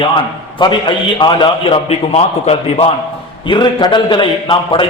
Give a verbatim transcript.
யான் ஃபபி ஐயி ஆலாஇ ரப்பிகுமா துகதிபான். இரு கடல்களை நாம் படை